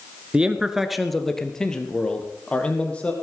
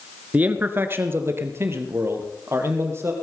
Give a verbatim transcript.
The imperfections of the contingent world are in themselves